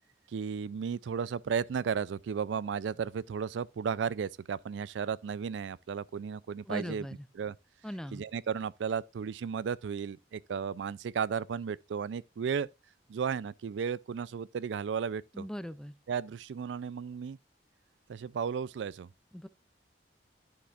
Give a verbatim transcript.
की मी थोडासा प्रयत्न करायचो, की बाबा माझ्यातर्फे थोडंसं पुढाकार घ्यायचो, की आपण ह्या शहरात नवीन आहे. आपल्याला कोणी ना कोणी पाहिजे बरोबर. मित्र, हो ना. की जेणेकरून आपल्याला थोडीशी मदत होईल. एक अ, मानसिक आधार पण भेटतो आणि एक वेळ जो आहे ना, की वेळ कुणासोबत तरी घालवायला भेटतो. बरोबर. त्या दृष्टिकोनाने मग मी तसे पावलं उचलायचो. ब